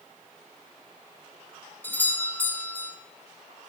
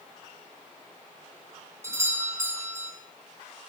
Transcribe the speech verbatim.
(no speech)